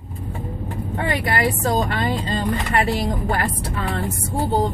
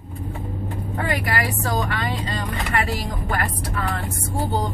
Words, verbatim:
All right, guys, so I am heading west on School Boulevard.